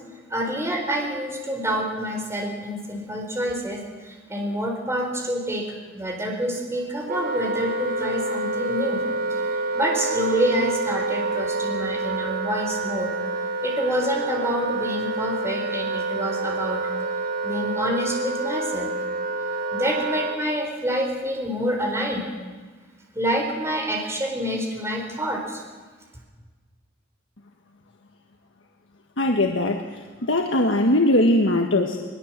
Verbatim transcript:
Earlier, I used to doubt myself in simple choices and what paths to take, whether to speak up or whether to try something new. But slowly, I started trusting my inner voice more. It wasn't about being perfect, and it was about being honest with myself. That made my life feel more aligned, like my action matched my thoughts. I get that. That alignment really matters.